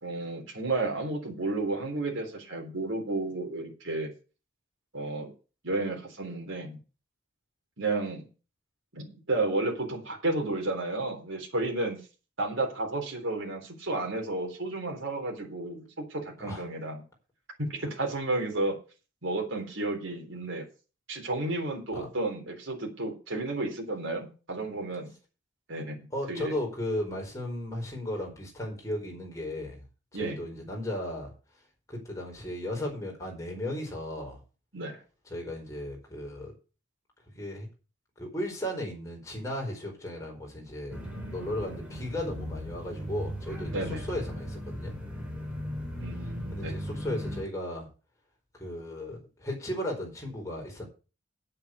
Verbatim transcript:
어 정말 아무것도 모르고 한국에 대해서 잘 모르고 이렇게 어 여행을 갔었는데 그냥 진짜 원래 보통 밖에서 놀잖아요. 근데 저희는 남자 다섯이서 그냥 숙소 안에서 소주만 사와 가지고 속초 닭강정이랑 그렇게 다섯 명이서 먹었던 기억이 있네요. 혹시 정님은 또 아, 어떤 에피소드 또 재밌는 거 있으셨나요? 자전거면 네 어, 되게 저도 그 말씀하신 거랑 비슷한 기억이 있는 게 예. 저희도 이제 남자 그때 당시에 여섯 명, 아, 네 명이서 네. 저희가 이제 그 그게 그 울산에 있는 진화 해수욕장이라는 곳에 이제 놀러 갔는데 비가 너무 많이 와가지고 저희도 이제 네네. 숙소에서만 있었거든요. 근데 이제 네. 숙소에서 저희가 그 횟집을 하던 친구가 있었